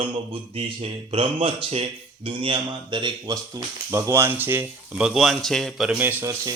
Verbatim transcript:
બ્રહ્મ બુદ્ધિ છે, બ્રહ્મ જ છે. દુનિયામાં દરેક વસ્તુ ભગવાન છે, ભગવાન છે, પરમેશ્વર છે.